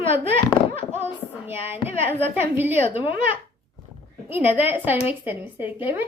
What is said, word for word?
Olmadı ama olsun yani. Ben zaten biliyordum ama yine de söylemek istedim istediklerimi.